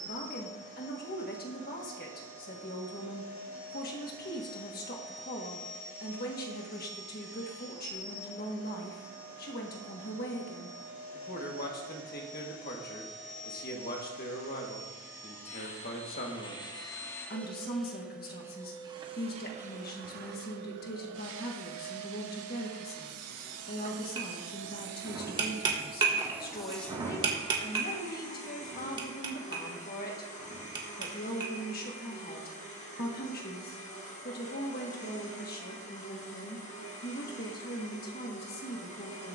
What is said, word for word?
Bargain, and not all of it in the basket, said the old woman, for she was pleased to have stopped the quarrel, and when she had wished the two good fortune and long life, she went upon her way again. The porter watched them take their departure, as he had watched their arrival, in terrified somnolence. Under some circumstances, these declarations may seem dictated by avarice and the want of delicacy. They are besides in bad taste of indifference. Straw is free, and no need to go farther than the farm for it. But the old woman shook her head. Our countries, but if all went well with the ship and all home, he would be at home in time to see the poor